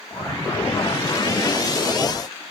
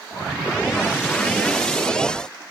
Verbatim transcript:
(no speech)